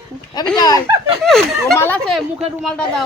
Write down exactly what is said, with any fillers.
রুমাল আছে, মুখে রুমালটা দাও।